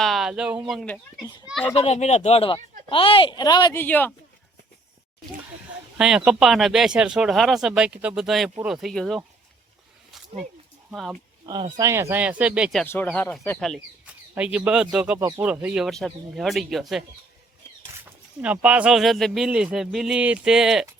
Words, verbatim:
હા જો ઉમંગ ને બધા મીરા દોડવા હાય રાવા દીજો અહીંયા કપાના બે ચાર છોડ હારા છે બાકી તો બધો અહીંયા પૂરો થઈ ગયો જો હા સાયા સાયા છે બે ચાર છોડ હારા છે ખાલી બાકી બધો કપા પૂરો થઈ ગયો વરસાદ હડી ગયો છે પાછળ છે તે બીલી છે બીલી તે